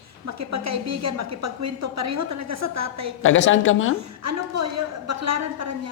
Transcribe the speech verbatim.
makipagkaibigan, makipagkwento, pareho talaga sa tatay ko. Taga saan ka, ma'am? Ano po, yung Baclaran, Parañaque.